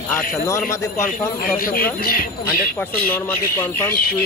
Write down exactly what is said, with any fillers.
আচ্ছা নরমাদি কনফার্ম দর্শকরা hundred percent নরমাদি confirm.